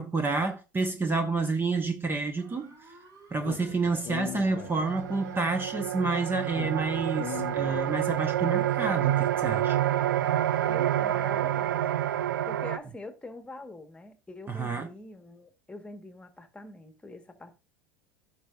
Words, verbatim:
procurar pesquisar algumas linhas de crédito para você financiar essa reforma com taxas mais, é, mais, é, mais abaixo do mercado. O que que você acha? Porque assim, eu tenho um valor, né? Eu Aham. vendi um, eu vendi um apartamento, e esse apartamento